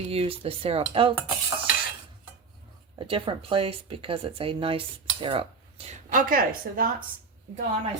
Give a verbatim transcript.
use the syrup else a different place because it's a nice syrup. Okay, so that's done. I